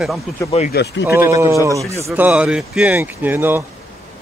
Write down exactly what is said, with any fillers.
Tam tu trzeba ich dać, tu, tutaj o, tak dobrze się nie stary, zrobi. Pięknie, no.